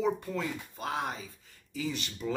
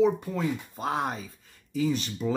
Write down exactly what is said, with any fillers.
four point five inch blade.